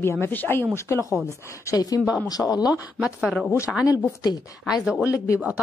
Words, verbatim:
بيها مفيش اي مشكله خالص. شايفين بقى ما شاء الله ما تفرقهوش عن البفتيك. عايزه اقول لك بيبقى